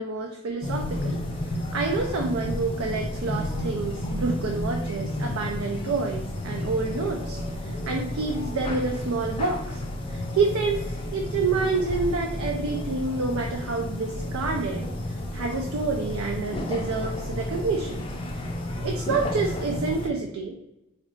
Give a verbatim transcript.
Most philosophical. I know someone who collects lost things, broken watches, abandoned toys, and old notes, and keeps them in a small box. He says it reminds him that everything, no matter how discarded, has a story and deserves recognition. It's not just eccentricity,